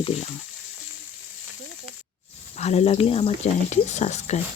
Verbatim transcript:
দিলাম। ভালো লাগলে আমার চ্যানেলটি সাবস্ক্রাইব